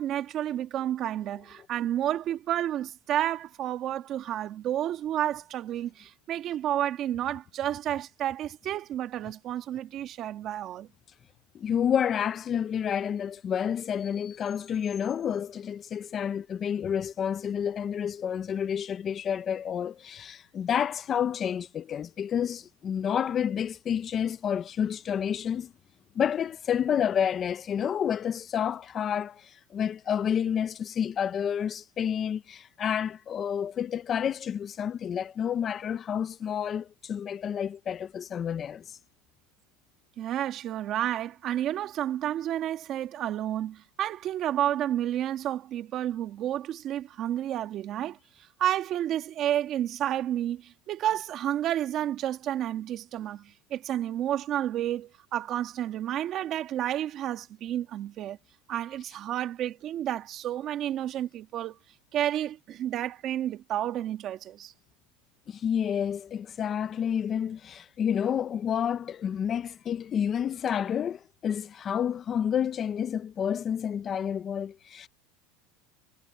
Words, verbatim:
naturally become kinder, and more people will step forward to help those who are struggling, making poverty not just a statistic but a responsibility shared by all. You are absolutely right, and that's well said when it comes to, you know, uh, statistics and being responsible, and the responsibility should be shared by all. That's how change begins, because not with big speeches or huge donations, but with simple awareness, you know, with a soft heart, with a willingness to see others' pain, and uh, with the courage to do something, like no matter how small, to make a life better for someone else. Yes, you're right. And you know, sometimes when I sit alone and think about the millions of people who go to sleep hungry every night, I feel this ache inside me because hunger isn't just an empty stomach, it's an emotional weight, a constant reminder that life has been unfair. And it's heartbreaking that so many innocent people carry that pain without any choices. Yes, exactly. Even, you know, what makes it even sadder is how hunger changes a person's entire world.